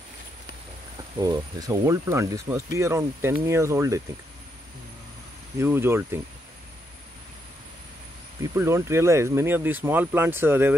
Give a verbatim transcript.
Oh, it's an old plant. This must be around ten years old, I think. Huge old thing. People don't realize many of these small plants, uh, they're